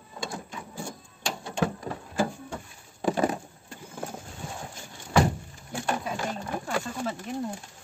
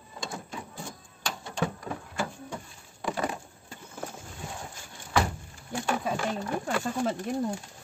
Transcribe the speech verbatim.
Jetzt sind wir eigentlich Wasser kommen, genau.